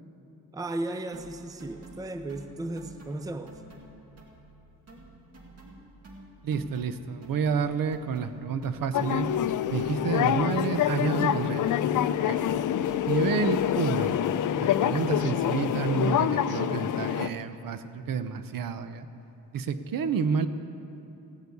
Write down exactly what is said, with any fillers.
Ah, ya, ya, sí, sí, sí. Está bien, pues entonces comencemos. Listo, listo. Voy a darle con las preguntas fáciles. Dijiste de animales, años y nivel uno. Preguntas sencillitas, no, creo que está bien fácil, creo que demasiado ya. Dice, ¿qué animal